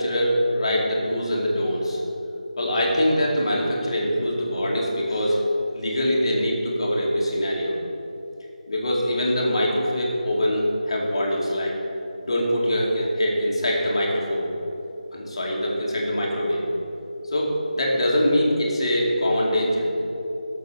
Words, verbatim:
manufacturer write the do's and the don'ts? Well, I think that the manufacturer includes the warnings because legally they need to cover every scenario. Because even the microwave oven have warnings like don't put your head inside the microphone. I'm sorry, the, inside the microwave. So that doesn't mean it's a common danger.